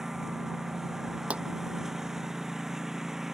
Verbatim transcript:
(no speech)